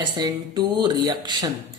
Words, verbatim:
S N two reaction.